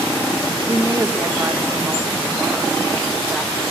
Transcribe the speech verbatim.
We may as well buy them all.